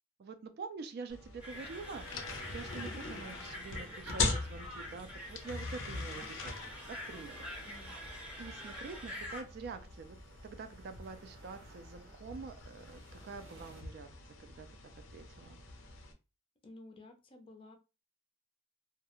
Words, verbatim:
Вот, ну помнишь, я же тебе говорила, я же не буду на же себе не отвечать на звонки, да. Так вот я вот это имела в виду. Как пример. И смотреть, наблюдать за реакцией. Вот тогда, когда была эта ситуация с замком, э, какая была у него реакция, когда ты так ответила? Ну, реакция была